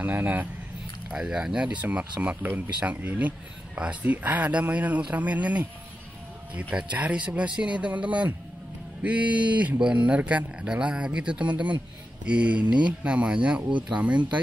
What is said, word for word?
Nah, nah kayaknya di semak-semak daun pisang ini pasti ada mainan Ultraman-nya nih. Kita cari sebelah sini teman-teman. Wih, bener kan? Ada lagi tuh teman-teman. Ini namanya Ultraman Tiger.